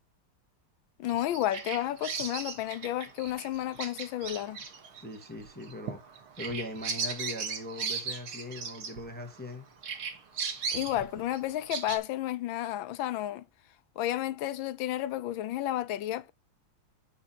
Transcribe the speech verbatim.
No, igual te vas acostumbrando, apenas llevas que una semana con ese celular. Sí, sí, sí, pero, pero ya imagínate, ya tengo dos veces a cien y no lo quiero dejar a cien. Igual, por unas veces que pase no es nada, o sea, no, obviamente eso tiene repercusiones en la batería,